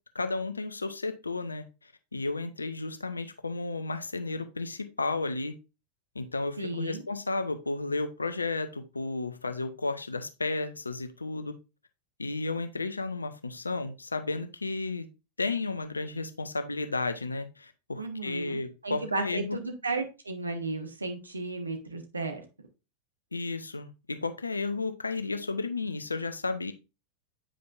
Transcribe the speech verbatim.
cada um tem o seu setor, né. E eu entrei justamente como marceneiro principal ali, então eu fico Sim. responsável por ler o projeto, por fazer o corte das peças e tudo. E eu entrei já numa função sabendo que tem uma grande responsabilidade, né, Uhum. porque Tem que qualquer bater erro tudo certinho ali, os centímetros, certo. Isso. E qualquer erro cairia sobre mim, isso eu já sabia.